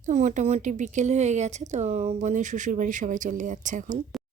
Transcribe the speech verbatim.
তো মোটামুটি বিকেল হয়ে গেছে, তো বোনের শ্বশুরবাড়ি সবাই চলে যাচ্ছে এখন।